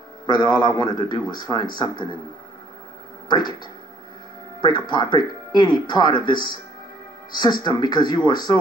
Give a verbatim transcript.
Brother, all I wanted to do was find something and break it. Break apart, break any part of this system, because you are so